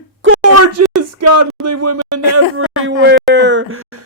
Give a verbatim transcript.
gorgeous, godly women everywhere.